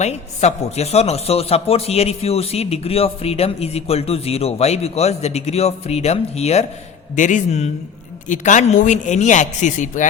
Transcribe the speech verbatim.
by support. Yes or no? So suppose here if you see degree of freedom is equal to zero. Why? Because the degree of freedom here there is it can't move in any axis. It